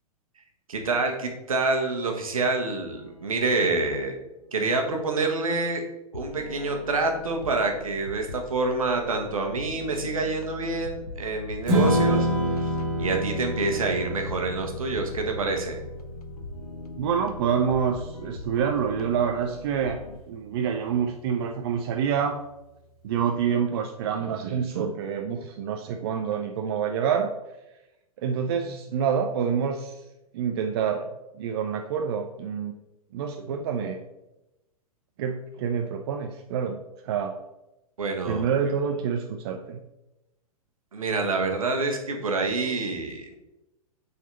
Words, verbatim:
¿Qué tal? ¿Qué tal, oficial? Mire, quería proponerle un pequeño trato para que de esta forma tanto a mí me siga yendo bien en mis negocios y a ti te empiece a ir mejor en los tuyos. ¿Qué te parece? Bueno, podemos estudiarlo. Yo la verdad es que, mira, llevo mucho tiempo en esta comisaría, llevo tiempo esperando un ascenso que uf, no sé cuándo ni cómo va a llegar. Entonces, nada, podemos intentar llegar a un acuerdo. Mm, No sé, cuéntame, ¿qué, qué me propones? Claro, o sea, Bueno, primero de todo quiero escucharte. mira, la verdad es que por ahí